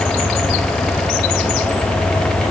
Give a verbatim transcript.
(no speech)